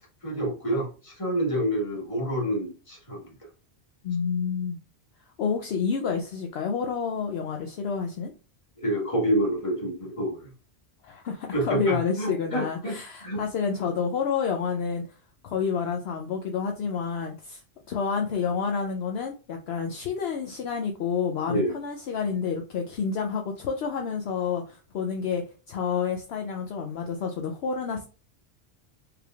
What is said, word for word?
특별히 없고요. 싫어하는 장르는 호러는 싫어합니다. 음. 어, 혹시 이유가 있으실까요? 호러 영화를 싫어하시는? 제가 겁이 많아서 좀 무서워요. 겁이 많으시구나. 사실은 저도 호러 영화는 겁이 많아서 안 보기도 하지만 저한테 영화라는 거는 약간 쉬는 시간이고 마음이 네. 편한 시간인데 이렇게 긴장하고 초조하면서 보는 게 저의 스타일이랑은 좀 안 맞아서 저도 호러나